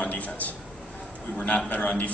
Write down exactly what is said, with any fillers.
on defense. We were not better on defense.